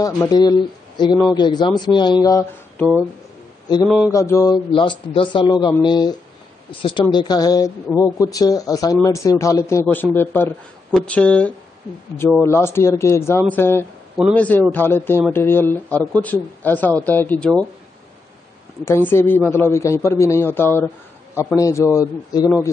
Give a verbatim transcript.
Material IGNOU के exams में आएगा। तो इग्नो का जो लास्ट दस सालों का हमने सिस्टम देखा है वो कुछ असाइनमेंट से उठा लेते हैं क्वेश्चन पेपर, कुछ जो लास्ट ईयर के एग्ज़ाम्स हैं उनमें से उठा लेते हैं मटेरियल, और कुछ ऐसा होता है कि जो कहीं से भी मतलब कहीं पर भी नहीं होता और अपने जो इग्नो की